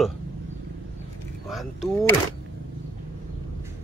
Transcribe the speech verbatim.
Mantul.